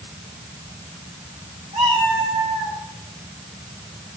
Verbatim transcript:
(no speech)